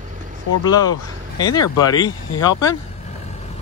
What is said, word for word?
Four below. Hey there, buddy. You helping?